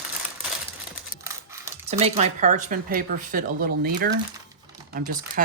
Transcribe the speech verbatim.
To make my parchment paper fit a little neater, I'm just cutting